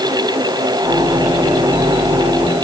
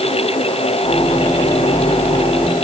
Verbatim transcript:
(no speech)